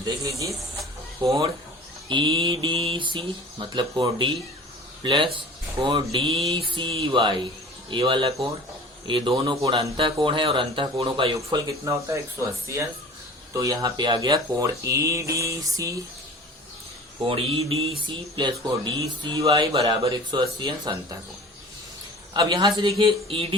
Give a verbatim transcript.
देख लीजिए, कोण ई डी सी मतलब कोण डी प्लस कोण डी सी वाई, ये वाला कोण, ये दोनों कोण अंतः कोण है और अंतः कोणों का योगफल कितना होता है एक सौ अस्सी अंश। तो यहाँ पे आ गया कोण ई डी सी, कोण ई डी सी प्लस कोण डी सी वाई बराबर एक सौ अस्सी अंश अंतः कोण। अब यहाँ से देखिए ई डी